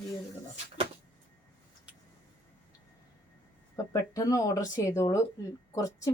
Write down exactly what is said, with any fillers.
ഈ ഒരു കളർ. അപ്പം പെട്ടെന്ന് ഓർഡർ ചെയ്തോളൂ. കുറച്ച്